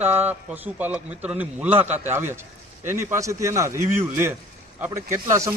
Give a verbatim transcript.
મોટા પશુપાલક મિત્રોની મુલાકાતે આવ્યા છે, એની પાસેથી એના રિવ્યુ લે. આપણે કેટલા સમય